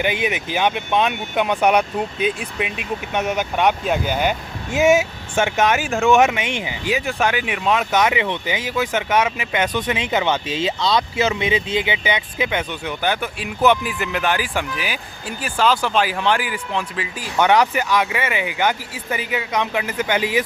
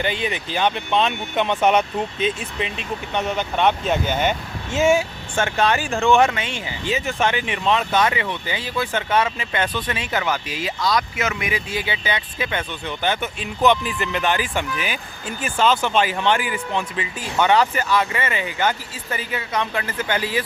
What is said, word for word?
ये देखिए यहाँ पे पान गुटखा मसाला थूक के इस पेंटिंग को कितना ज़्यादा ख़राब किया गया है। ये सरकारी धरोहर नहीं है। ये जो सारे निर्माण कार्य होते हैं ये कोई सरकार अपने पैसों से नहीं करवाती है, ये आपके और मेरे दिए गए टैक्स के पैसों से होता है। तो इनको अपनी जिम्मेदारी समझें, इनकी साफ सफाई हमारी रिस्पॉन्सिबिलिटी। और आपसे आग्रह रहेगा कि इस तरीके का काम करने से पहले ये